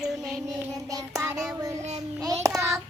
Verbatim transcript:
கடவுள்